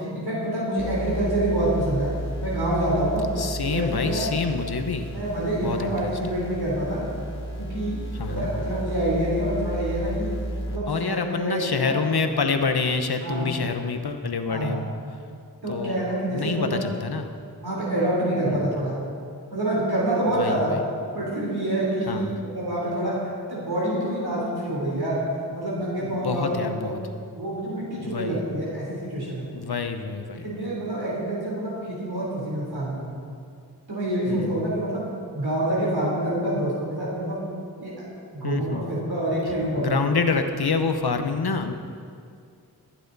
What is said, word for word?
Effect पता मुझे agriculture भी बहुत पसंद है, मैं गाँव जाता हूँ। सेम भाई सेम, मुझे भी बहुत इंटरेस्ट है हाँ। और यार अपन ना शहरों में पले बड़े हैं, शायद तुम भी शहरों में ही पले बड़े हो, तो नहीं पता चलता ना। आप एडॉप्ट नहीं कर पाता थोड़ा, मतलब मैं करना तो बहुत चाहता था बट फिर भी है कि हाँ मतलब वहाँ पे थोड़ा तो बॉडी भी थोड़ी नाजुक सी हो गई यार, मतलब नंगे पाँव बहुत यार बहुत, वो मुझे मिट्टी चुभने लगती है ऐसी सिचुएशन में। वही वही वही लेकिन मुझे मतलब एग्रीकल्चर मतलब खेती बहुत पसंद है, फार्मिंग। तो मैं ये भी सोच रहा हूँ ना कि मतलब गाँव जाके फार्मिंग करूँगा दोस्तों के साथ, मतलब ये घूमूंगा फिरूंगा और एक शेड में ग्राउंडेड रखती है वो फार्मिंग ना।